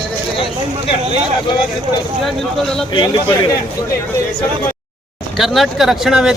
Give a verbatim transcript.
ಕರ್ನಾಟಕ ರಕ್ಷಣಾ ವೇದಿಕೆ